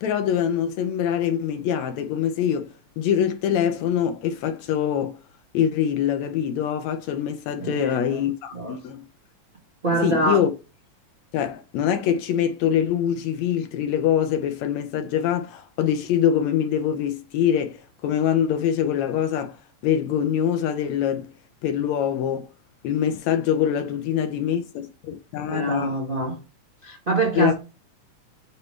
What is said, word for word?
però dovevano sembrare immediate, come se io giro il telefono e faccio il reel, capito? Faccio il messaggio È vero, ai no. fan. Sì, Guarda, io, cioè, non è che ci metto le luci, i filtri, le cose per fare il messaggio ai fan, o decido come mi devo vestire, come quando fece quella cosa vergognosa del- per l'uovo, il messaggio con la tutina di messa spostata. brava. Ma perché, E la-